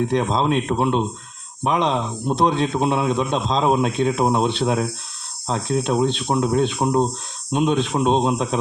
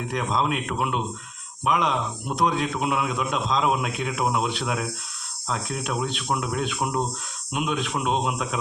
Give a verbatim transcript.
ರೀತಿಯ ಭಾವನೆ ಇಟ್ಟುಕೊಂಡು ಭಾಳ ಮುತುವರ್ಜಿ ಇಟ್ಟುಕೊಂಡು ನನಗೆ ದೊಡ್ಡ ಭಾರವನ್ನು ಕಿರೀಟವನ್ನು ಹೊರಿಸಿದ್ದಾರೆ. ಆ ಕಿರೀಟ ಉಳಿಸಿಕೊಂಡು ಬೆಳೆಸಿಕೊಂಡು ಮುಂದುವರಿಸಿಕೊಂಡು ಹೋಗುವಂಥ